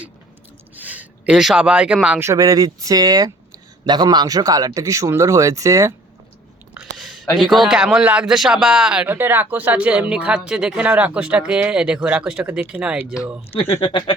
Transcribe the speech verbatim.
এই সবাইকে মাংস বেড়ে দিচ্ছে। দেখো মাংসের কালারটা কি সুন্দর হয়েছে। রিকো কেমন লাগছে সবার? ওটা রাক্ষস আছে এমনি খাচ্ছে, দেখে নাও রাক্ষসটাকে, দেখো রাক্ষসটাকে দেখে নাও। এই যে